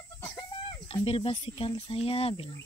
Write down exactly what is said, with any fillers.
Ambil basikal saya, bilang.